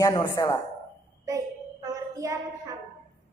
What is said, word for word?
Ya Nursela. Baik, pengertian H A M.